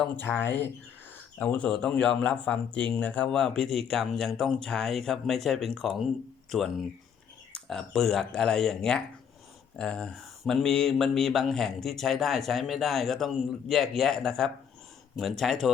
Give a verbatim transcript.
ต้องใช้อาวุโสต้องยอมรับความจริงนะครับว่าพิธีกรรมยังต้องใช้ครับไม่ใช่เป็นของส่วนเปลือกอะไรอย่างเงี้ยมันมีมันมีบางแห่งที่ใช้ได้ใช้ไม่ได้ก็ต้องแยกแยะนะครับเหมือนใช้โทร